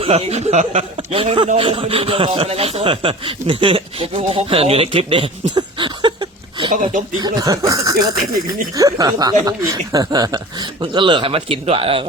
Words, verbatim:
ยกให้น้องเลยไม่ดีเราลองอะไรแล้วโซ่ผมเป็นผมผมมีคลิปเด้แล้วเขาก็จมตีกูเลยเชื่อว่าเต้นอีกทีนี้มันก็เลิกให้มันกินด้วย